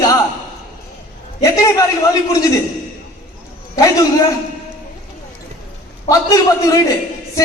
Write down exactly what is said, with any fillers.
எத்தனை பேருக்கு வலி புரிஞ்சுது? கை தூக்குங்க. பத்துக்கு பத்து வீடு